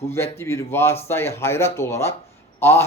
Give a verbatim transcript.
kuvvetli bir vasıtayı hayrat olarak